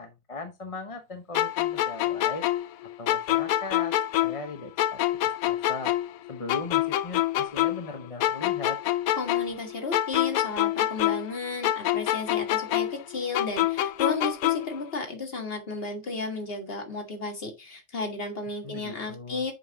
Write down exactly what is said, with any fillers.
meningkatkan semangat dan komitmen pegawai atau masyarakat supaya tidak cepat putus asa sebelum hasilnya hasilnya benar-benar terlihat. Komunikasi rutin soal perkembangan, apresiasi atas upaya kecil, dan ruang diskusi terbuka itu sangat membantu ya menjaga motivasi. Kehadiran pemimpin Oh yang gitu. aktif